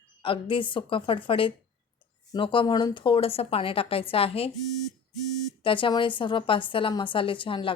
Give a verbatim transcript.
अगदी सुकं फडफडीत नको म्हणून थोडंसं पाणी टाकायचं आहे. त्याच्यामुळे सर्व पास्त्याला मसाले छान लागतात.